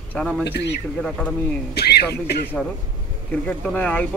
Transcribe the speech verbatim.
చాలా మంచి cricket academy establish చేశారు. క్రికెట్తోనే ఆగిపో